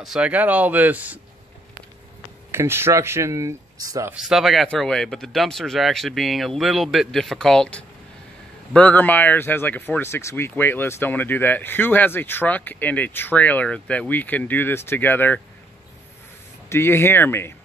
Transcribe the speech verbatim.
So I got all this construction stuff, stuff I gotta throw away, but the dumpsters are actually being a little bit difficult. Burger-Myers has like a four to six week wait list, don't want to do that. Who has a truck and a trailer that we can do this together? Do you hear me?